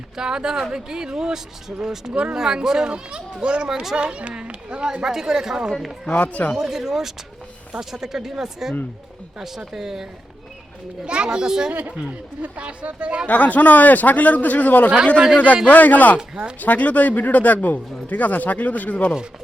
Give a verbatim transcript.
খাওয়া দাওয়া হবে কি রোস্ট রোস্ট গরুর মাংস গরুর মাংস বাটি করে খাওয়া হবে। আচ্ছা মুরগির রোস্ট, তার সাথে একটা ডিম আছে, তার সাথে সালাদ আছে, তার সাথে এখন শোনো এই শাকিলের উদ্দেশ্যে কিছু বলো। শাকিল তো ভিডিও দেখবে এই খেলা, শাকিল তো এই ভিডিওটা দেখবো, ঠিক আছে? শাকিলের উদ্দেশ্যে কিছু বলো।